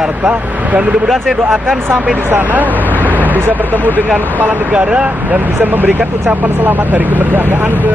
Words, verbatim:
Dan mudah-mudahan saya doakan sampai di sana bisa bertemu dengan kepala negara dan bisa memberikan ucapan selamat dari kemerdekaan ke